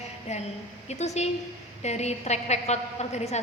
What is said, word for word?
Dan itu sih dari track record organisasi